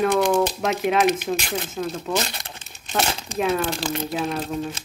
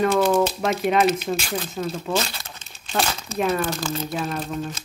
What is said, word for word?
Ο Μπάκερ Άλισον, ξέχασα να το πω. Θα... Για να δούμε, για να δούμε.